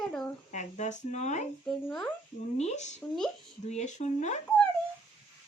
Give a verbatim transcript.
এক দশ নয় উনিশ উনিশ দুই শূন্য